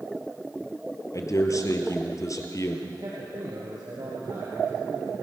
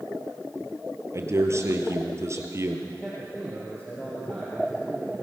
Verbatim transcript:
I dare say he will disappear.